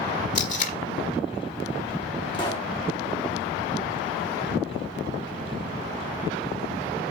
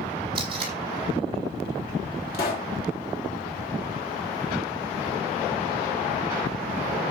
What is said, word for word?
(no speech)